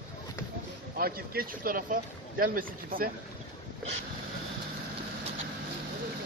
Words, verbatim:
Akif geç şu tarafa. Gelmesin kimse.